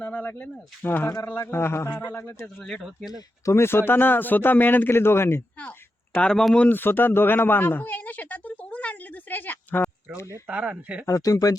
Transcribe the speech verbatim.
लागले ना, करायला लागलं, तारा लागलं, ते लेट होत गेलं. तुम्ही स्वतःना स्वतः मेहनत केली दोघांनी, तार बांबून स्वतः दोघांना बांधला. शेतातून तोडून आणले दुसऱ्याच्या, तार आणले. आता तुम्ही